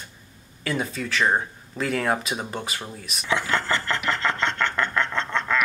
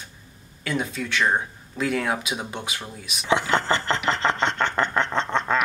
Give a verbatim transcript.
in the future leading up to the book's release.